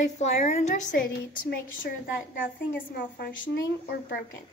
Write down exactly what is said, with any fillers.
I fly around our city to make sure that nothing is malfunctioning or broken.